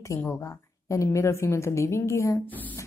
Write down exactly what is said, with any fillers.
Thing होगा, यानी mail और फीमेल तो लिविंग ही है।